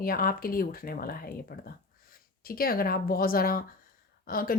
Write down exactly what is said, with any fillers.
या आपके लिए उठने वाला है ये पर्दा, ठीक है। अगर आप बहुत ज़्यादा